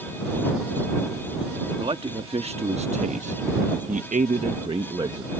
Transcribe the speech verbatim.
Selecting a fish to his taste, he ate it at great leisure.